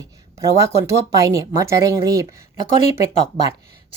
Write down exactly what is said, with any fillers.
เพราะว่าคนทั่วไปเนี่ยมักจะเร่งรีบแล้วก็รีบไปตอกบัตร